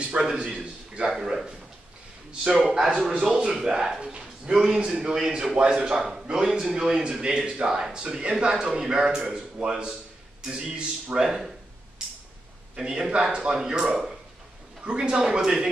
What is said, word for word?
spread the diseases. Exactly right. So as a result of that, millions and millions of, why is there talking? Millions and millions of natives died. So the impact on the Americas was disease spread, and the impact on Europe. Who can tell me what they think